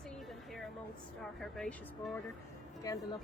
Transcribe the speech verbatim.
Seed and here amongst our herbaceous border. Again, the